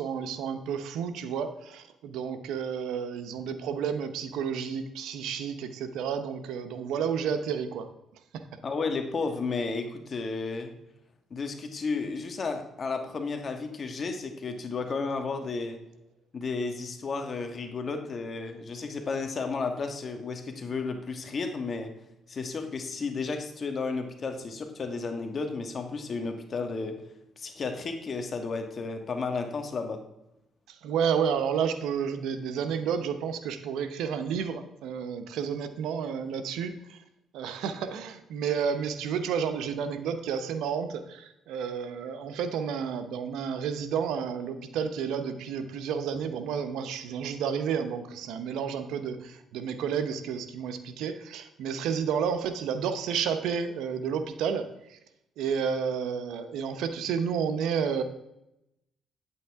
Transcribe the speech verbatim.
sont, ils sont un peu fous, tu vois. Donc, euh, ils ont des problèmes psychologiques, psychiques, et cetera. Donc, euh, donc voilà où j'ai atterri, quoi. Ah ouais, les pauvres, mais écoute, euh, de ce que tu... Juste à, à la première avis que j'ai, c'est que tu dois quand même avoir des, des histoires euh, rigolotes. euh, je sais que c'est pas nécessairement la place euh, où est-ce que tu veux le plus rire, mais c'est sûr que si déjà que si tu es dans un hôpital, c'est sûr que tu as des anecdotes, mais si en plus c'est un hôpital euh, psychiatrique, euh, ça doit être euh, pas mal intense là-bas. Ouais, ouais, alors là, je peux, des, des anecdotes, je pense que je pourrais écrire un livre, euh, très honnêtement, euh, là-dessus. Euh, mais, euh, mais si tu veux, tu vois, j'en- j'ai une anecdote qui est assez marrante. Euh, en fait, on a, un- ben, on a un résident à l'hôpital qui est là depuis plusieurs années. Bon, moi, moi je viens juste d'arriver, hein, donc c'est un mélange un peu de, de mes collègues, ce que, ce qu'ils m'ont expliqué. Mais ce résident-là, en fait, il adore s'échapper euh, de l'hôpital. Et, euh, et en fait, tu sais, nous, on est, euh,